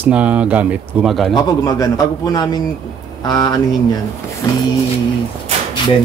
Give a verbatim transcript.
na gamit, gumagana? Opo, gumagana. Bago po namin uh, anuhin yan, i-